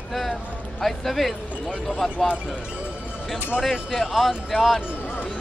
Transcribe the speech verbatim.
Hai să vezi, Moldova toată, se înflorește an de an